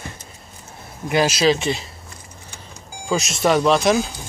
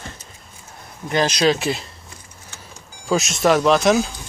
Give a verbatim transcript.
Again, Shirky. Push the start button.